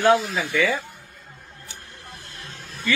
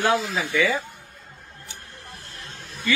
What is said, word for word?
ఎలా ఉందంటే